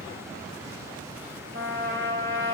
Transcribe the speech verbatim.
(no speech)